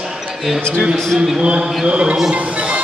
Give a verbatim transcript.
Let's do this.